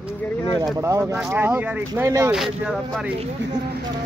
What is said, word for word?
मेरा बड़ा हो गया। नहीं नहीं